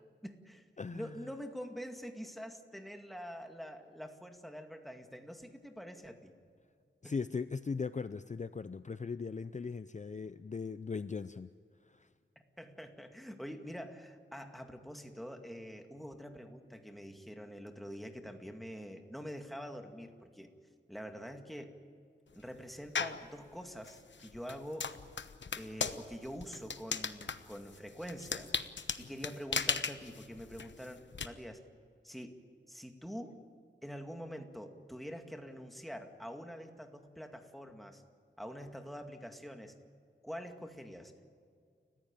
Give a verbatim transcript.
No, no me convence quizás tener la, la, la fuerza de Albert Einstein. No sé qué te parece a ti. Sí, estoy, estoy de acuerdo, estoy de acuerdo. Preferiría la inteligencia de, de Dwayne Johnson. Oye, mira, a, a propósito, eh, hubo otra pregunta que me dijeron el otro día que también me, no me dejaba dormir, porque la verdad es que representa dos cosas que yo hago eh, o que yo uso con, con frecuencia. Y quería preguntarte a ti, porque me preguntaron, Matías, si, si tú en algún momento tuvieras que renunciar a una de estas dos plataformas, a una de estas dos aplicaciones, ¿cuál escogerías?